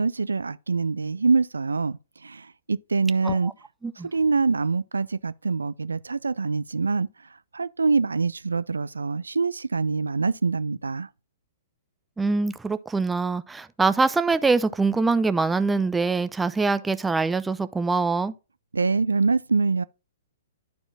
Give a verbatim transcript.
에너지를 아끼는 데 힘을 써요. 어 이때는 음. 풀이나 나뭇가지 같은 먹이를 찾아다니지만 활동이 많이 줄어들어서 쉬는 시간이 많아진답니다. 음 그렇구나. 나 사슴에 대해서 궁금한 게 많았는데 자세하게 잘 알려줘서 고마워. 네, 별 말씀을요.